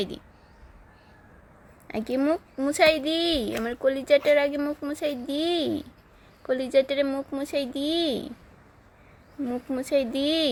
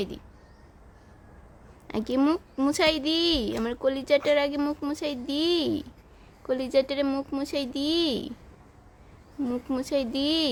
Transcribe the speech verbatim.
দি আগে মুখ মুছাই দি আমার কলিজাটার আগে মুখ মুছাই দি কলিজাটারে মুখ মুছাই দি মুখ মুছাই দি